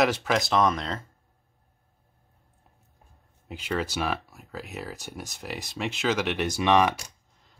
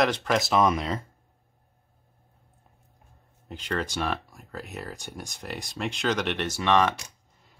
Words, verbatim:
that is pressed on there. Make sure it's not, like right here, it's hitting his face. Make sure that it is not